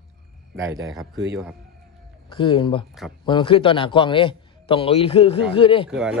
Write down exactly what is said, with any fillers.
ได้ได้ครับคืออยู่ครับคือเห็นบ่ครับมันคือตัวหน้ากล้องนี่ต้องเอาอีคือคือคือดิคือว่า